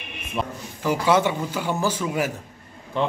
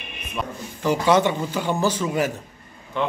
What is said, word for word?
توقعاتك منتخب مصر وغانا؟